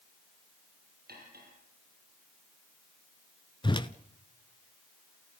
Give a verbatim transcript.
(no speech)